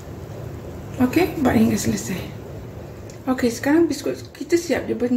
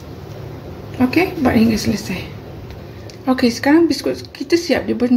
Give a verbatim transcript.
Oke, baking selesai. Oke, sekarang biskuit kita siap dibentuk.